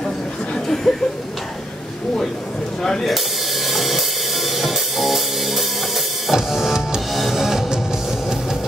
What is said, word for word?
Ой, это Олег.